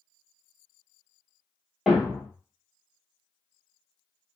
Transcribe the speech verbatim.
(no speech)